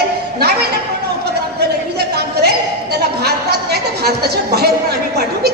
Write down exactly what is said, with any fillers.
नाविन्यपूर्ण उपक्रम केलं, विविध काम करेल, त्याला भारतात नाही तर भारताच्या बाहेर पण आम्ही पाठवू.